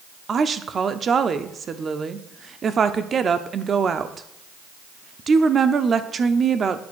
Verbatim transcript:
"I should call it jolly," said Lily, "if I could get up and go out. Do you remember lecturing me about